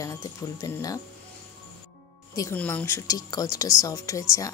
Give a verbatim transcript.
জানাতে ভুলবেন না। দেখুন মাংস ঠিক কতটা সফট হয়েছে।